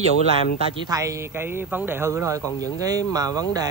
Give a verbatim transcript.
Ví dụ làm người ta chỉ thay cái vấn đề hư thôi, còn những cái mà vấn đề